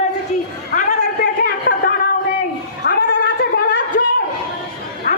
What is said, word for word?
আমাদের পেটে একটা দানাও নেই, আমাদের আছে গলার জোর।